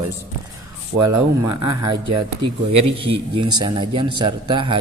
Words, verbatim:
walau ma'a hajati ghairihi jeung sanajan sarta